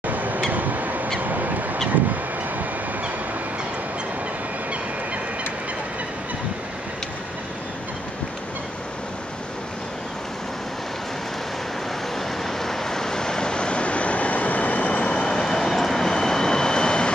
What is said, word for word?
(no speech)